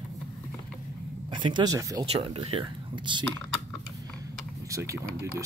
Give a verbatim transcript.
I think there's a filter under here. Let's see. Looks like you undid this.